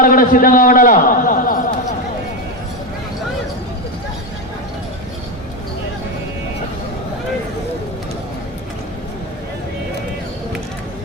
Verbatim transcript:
కూడా సిద్ధంగా ఉండాలా.